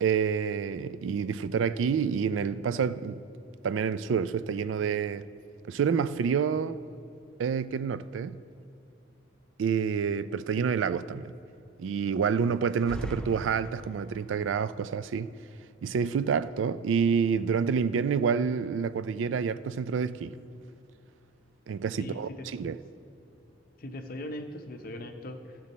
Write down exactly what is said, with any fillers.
eh, y disfrutar aquí. Y en el pasa también en el sur, el sur está lleno de... El sur es más frío eh, que el norte, eh, pero está lleno de lagos también. Y igual uno puede tener unas temperaturas altas, como de treinta grados, cosas así, y se disfruta harto. Y durante el invierno igual en la cordillera hay harto centro de esquí, en casi Sí, todo si te, Chile. si te soy honesto, si te soy honesto,